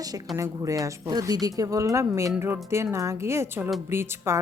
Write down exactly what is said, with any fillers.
সেখানে ঘুরে আসবো। তো দিদিকে বললাম মেন রোড দিয়ে না গিয়ে চলো ব্রিজ পার